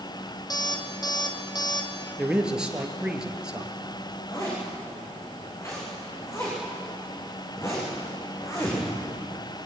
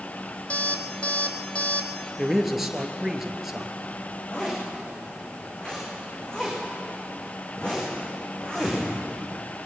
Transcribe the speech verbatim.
There is a slight breeze outside.